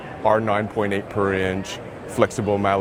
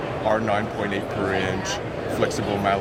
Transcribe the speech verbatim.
our nine point eight per inch flexible mallet